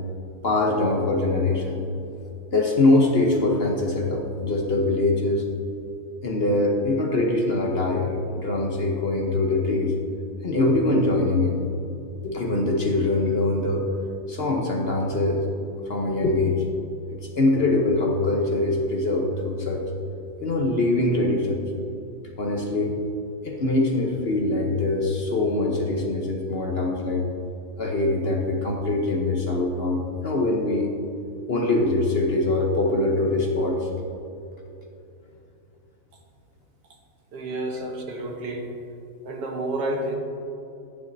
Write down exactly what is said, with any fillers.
passed down for generation. There's no stage for fancy setup, just the villagers in their you know traditional attire, drums echoing through the trees, and everyone joining in. Even the children learn the songs and dances from a young age. It's incredible how culture is preserved through such, you know, living traditions. Honestly, it makes me feel like there's so much richness in small towns like Aheri that we completely miss out on, you know, when we only visit cities or popular tourist spots. Yes, absolutely. And the more I think